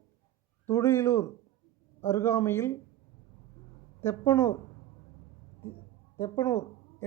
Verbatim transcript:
துடியலூர் அருகாமையில் தெப்பனூர் தெப்பனூர்